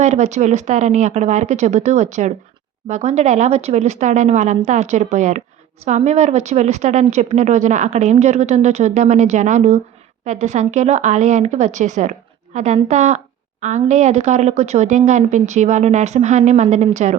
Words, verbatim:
వారు వచ్చి వెలుస్తారని అక్కడ వారికి చెబుతూ వచ్చాడు. భగవంతుడు ఎలా వచ్చి వెలుస్తాడని వాళ్ళంతా ఆశ్చర్యపోయారు. స్వామివారు వచ్చి వెలుస్తాడని చెప్పిన రోజున అక్కడ ఏం జరుగుతుందో చూద్దామని జనాలు పెద్ద సంఖ్యలో ఆలయానికి వచ్చేశారు. అదంతా ఆంగ్లేయ అధికారులకు చోద్యంగా అనిపించి వాళ్ళు నరసింహాన్ని మందలించారు.